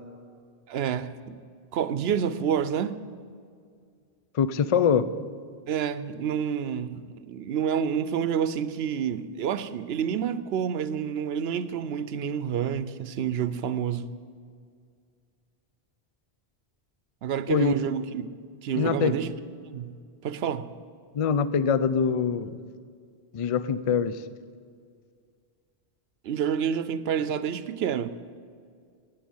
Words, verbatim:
É. Gears of War, né? Foi o que você falou. É, não, não, é um, não foi um jogo assim que. Eu acho ele me marcou, mas não, não- ele não entrou muito em nenhum ranking, assim, de jogo famoso. Agora, quer Pô, ver um e, jogo que, que eu e na, jogava desde pe... pequeno? Pode falar. Não, na pegada do de Age of Empires. Eu já joguei o Jovem Paris lá desde pequeno.